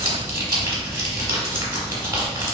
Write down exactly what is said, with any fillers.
(no speech)